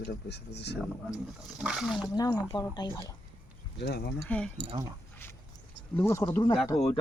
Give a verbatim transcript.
যেটা পয়সা দিয়েছে সেটা না না বড়টাই ভালো। হ্যাঁ, দুটো কত দূর না?